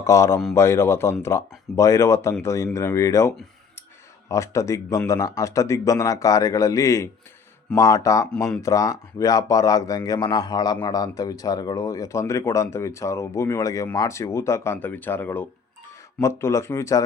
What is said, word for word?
ಕಾರಂ ಭೈರವ ತಂತ್ರ ಭೈರವ ತಂತ್ರದ ಇಂದಿನ ವಿಡಿಯೋ ಅಷ್ಟದಿಗ್ಬಂಧನ ಅಷ್ಟದಿಗ್ಬಂಧನ ಕಾರ್ಯಗಳಲ್ಲಿ ಮಾಟ ಮಂತ್ರ ವ್ಯಾಪಾರ ಆಗದಂಗೆ ಮನ ಹಾಳು ಮಾಡೋಂಥ ವಿಚಾರಗಳು, ತೊಂದರೆ ಕೊಡೋಂಥ ವಿಚಾರ, ಭೂಮಿ ಒಳಗೆ ಮಾಡಿಸಿ ಊತಾಕೋಂಥ ವಿಚಾರಗಳು ಮತ್ತು ಲಕ್ಷ್ಮೀ ವಿಚಾರ